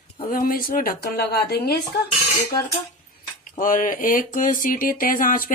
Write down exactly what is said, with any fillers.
अब हम इसमें ढक्कन लगा देंगे इसका कुकर का, और एक सीटी तेज आंच पे